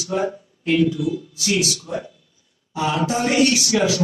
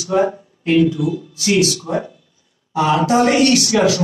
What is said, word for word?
Square into C square. তাহলে এই square